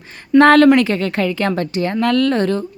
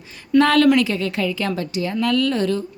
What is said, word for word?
നാല് മണിക്കൊക്കെ കഴിക്കാൻ പറ്റിയ നല്ലൊരു